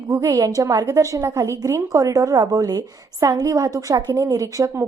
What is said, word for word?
घुगे यांच्या मार्गदर्शनाखाली green corridor राबवले. सांगली वाहतूक शाखेने निरीक्षक